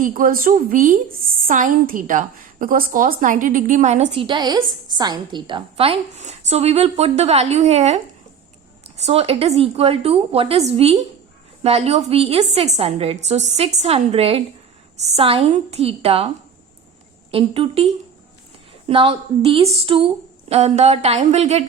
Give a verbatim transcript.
equals to V sine theta, because cos ninety degree minus theta is sine theta. Fine. So we will put the value here. So it is equal to, what is V? Value of V is six hundred. So six hundred sine theta into t. Now these two, uh, the time will get